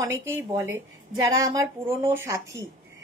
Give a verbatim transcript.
অনেকেই বলে যারা আমার পুরনো সাথী